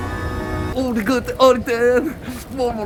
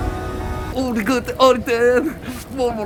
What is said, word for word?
우리 그 어릴 때